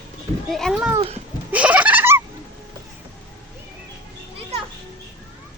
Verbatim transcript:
Tuyan mo. Dito.